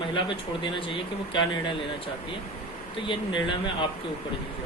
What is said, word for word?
महिला पे छोड़ देना चाहिए कि वो क्या निर्णय लेना चाहती है। तो ये निर्णय में आपके ऊपर ही